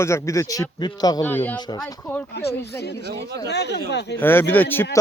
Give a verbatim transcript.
olacak bir de çip mip takılıyormuş artık. Ay korkuyor. He bir de çip